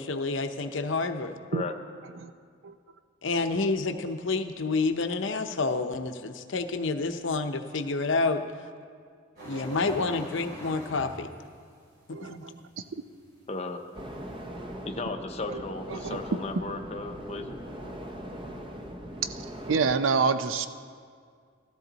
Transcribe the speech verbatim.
socially, I think, at Harvard. Right. And he's a complete dweeb and an asshole. And if it's taken you this long to figure it out, you might want to drink more coffee. uh, you know what the social, the social network, uh, Blazer? Yeah, no, I'll just